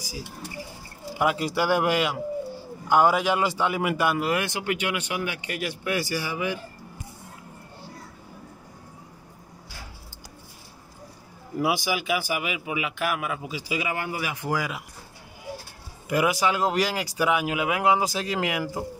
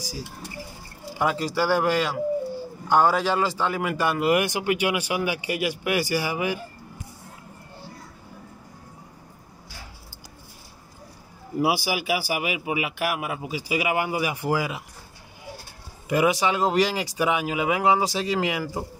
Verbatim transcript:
Sí. Para que ustedes vean. Ahora ya lo está alimentando. Esos pichones son de aquella especie. A ver. No se alcanza a ver por la cámara porque estoy grabando de afuera. Pero es algo bien extraño. Le vengo dando seguimiento.